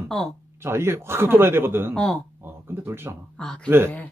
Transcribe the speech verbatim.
어. 자, 이게 확 돌아야 되거든. 어. 어, 근데 돌질 않아. 아, 그래. 왜?